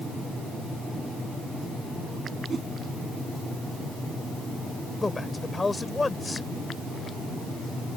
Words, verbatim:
Go back to the palace at once.